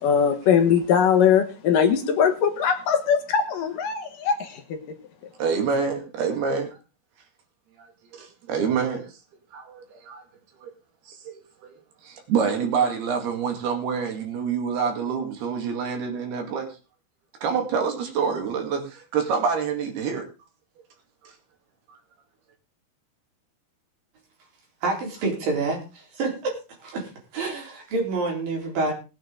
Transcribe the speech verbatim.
uh, Family Dollar, and I used to work for Blockbusters. Come on, man. Yeah. Amen. Amen. Amen. But anybody left and went somewhere and you knew you was out the loop as soon as you landed in that place? Come up, tell us the story, because somebody here need to hear it. I can speak to that. Good morning, everybody.